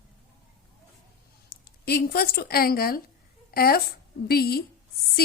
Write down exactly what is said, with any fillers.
equals to angle F B C.